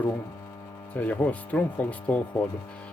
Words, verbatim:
струм. Це його струм холостого ходу.